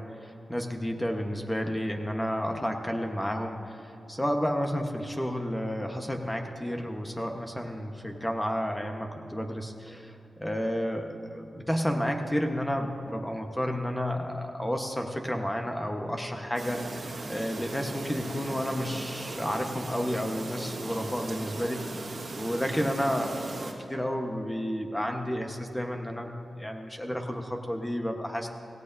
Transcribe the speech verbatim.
ناس جديدة بالنسبة لي إن أنا أطلع أتكلّم معاهم، سواء بقى مثلًا في الشغل آه، حصلت معايا كتير، وسواء مثلًا في الجامعة أيام ما كنت بادرس. آآ بتحصل معايا كتير إن أنا بابقى مضطر إن أنا أوصّل فكرة معيّنة أو أشرح حاجة آآ لناس ممكن يكونوا أنا مش عارفهم أوي أو ناس غرباء بالنسبة لي، ولكن أنا كتير أوي بيبقى عندي إحساس دايمًا إن أنا يعني مش قادر آخُد الخطوة دي، بابقى حاسس